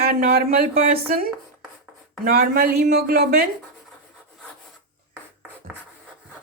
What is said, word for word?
a normal person, normal hemoglobin.